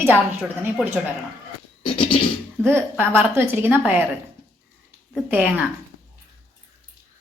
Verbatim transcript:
ജാറിലിട്ട് കൊടുക്കണം, ഈ പൊടിച്ചോട്ട് വരണം. ഇത് വറുത്ത് വെച്ചിരിക്കുന്ന പയർ, ഇത് തേങ്ങ,